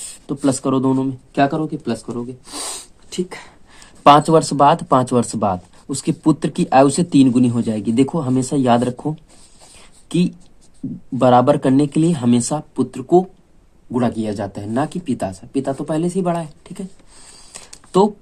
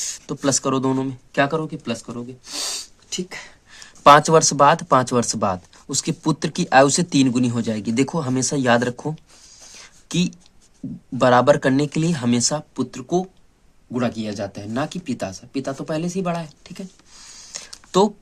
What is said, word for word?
तो प्लस करो दोनों में, क्या करोगे प्लस करोगे, ठीक। पांच वर्ष बाद पांच वर्ष बाद उसके पुत्र की आयु से तीन गुनी हो जाएगी। देखो हमेशा याद रखो कि बराबर करने के लिए हमेशा पुत्र को गुणा किया जाता है, ना कि पिता से। पिता तो पहले से ही बड़ा है, ठीक है। तो